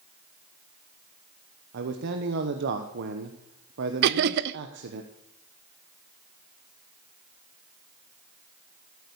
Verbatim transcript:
I was standing on the dock when, by the merest accident,